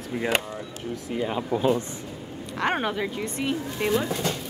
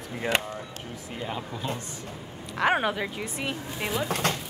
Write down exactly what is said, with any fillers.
We got our juicy apples. I don't know if they're juicy. They look